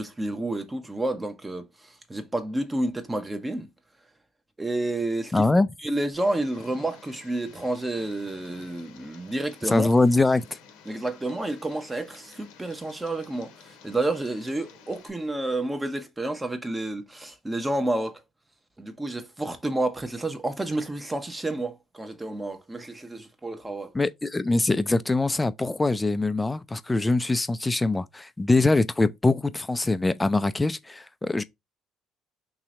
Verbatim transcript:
je suis roux et tout, tu vois, donc euh, j'ai pas du tout une tête maghrébine. Et ce qui Ah fait ouais? que les gens, ils remarquent que je suis étranger euh, Ça se directement. voit direct. Exactement, ils commencent à être super gentils avec moi. Et d'ailleurs, j'ai j'ai eu aucune euh, mauvaise expérience avec les, les gens au Maroc. Du coup, j'ai fortement apprécié ça. Je- En fait, je me suis senti chez moi quand j'étais au Maroc, même si c'était juste pour le travail. Mais, euh, mais c'est exactement ça. Pourquoi j'ai aimé le Maroc? Parce que je me suis senti chez moi. Déjà, j'ai trouvé beaucoup de Français, mais à Marrakech, euh,